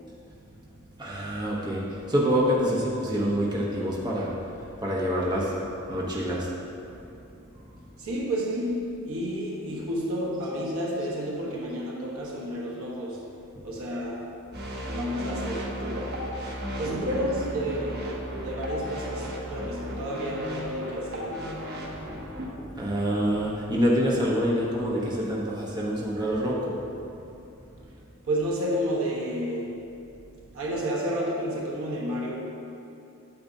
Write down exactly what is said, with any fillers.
Ah, ok. Supongo que entonces se pusieron muy creativos para, para llevar las mochilas. Sí, pues sí. Y, y justo ahorita estoy haciendo porque mañana toca sombreros locos. O sea, vamos a hacer pues, sombreros de, de varias cosas. Pero pues todavía no tengo que hacer. Ah, ¿y no tienes alguna idea como de qué se te antoja hacer un sombrero loco? Pues no sé, como de. Ay, no sé, hace rato pensé como de Mario.